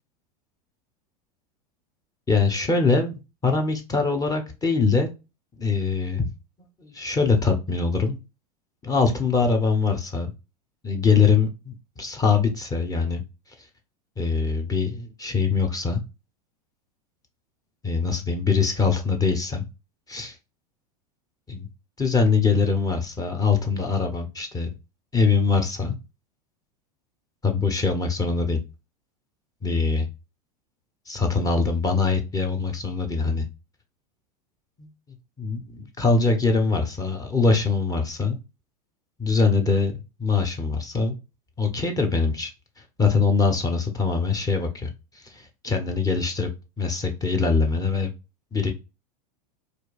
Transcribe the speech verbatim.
Yani şöyle, para miktarı olarak değil de eee, şöyle tatmin olurum. Altımda arabam varsa, e, gelirim sabitse, yani eee, bir şeyim yoksa, e, nasıl diyeyim, bir risk altında değilsem, e, düzenli gelirim varsa, altımda arabam, işte evim varsa, tabii bu şey olmak zorunda değil. E, Satın aldım, bana ait bir ev olmak zorunda değil. Hani kalacak yerim varsa, ulaşımım varsa, düzenli de maaşım varsa okeydir benim için. Zaten ondan sonrası tamamen şeye bakıyor. Kendini geliştirip meslekte ilerlemene ve